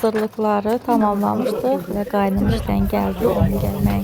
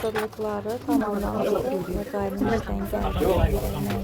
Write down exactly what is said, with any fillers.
hazırlıkları tamamlamıştık ve kaynımışken geldi. Gelmeye